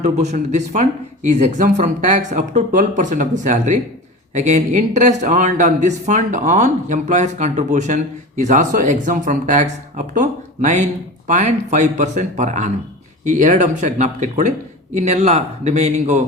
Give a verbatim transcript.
two percent of this fund is exempt from tax up to twelve percent of the salary. Again, interest earned on this fund on employer's contribution is also exempt from tax up to nine point five percent per annum. ಈ ಎರಡು ಅಂಶ ಜ್ಞಾಪಕ ಇಟ್ಕೊಳ್ಳಿ. ಇನ್ನೆಲ್ಲ remaining